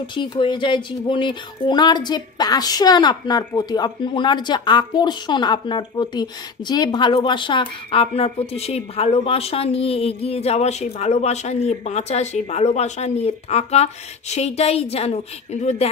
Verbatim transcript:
ঠিক হয়ে যায় জীবনে, ওনার যে প্যাশন আপনার প্রতি, ওনার যে আকর্ষণ আপনার প্রতি, যে ভালোবাসা আপনার প্রতি, সেই ভালোবাসা নিয়ে এগিয়ে যাওয়া, সেই ভালোবাসা নিয়ে বাঁচা, সেই ভালোবাসা নিয়ে থাকা, সেইটাই যেন কিন্তু